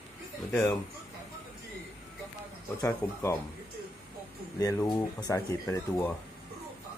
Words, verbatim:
เหมือนเดิมรสชาติกลมกล่อมเรียนรู้ภาษาอังกฤษไปในตัว